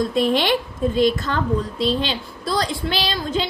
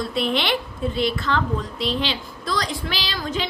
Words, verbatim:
बोलते हैं, रेखा बोलते हैं। तो इसमें मुझे